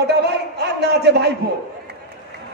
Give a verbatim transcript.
ভাই আর না আছে ভাইপো।